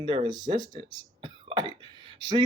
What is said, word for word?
their existence. Like, she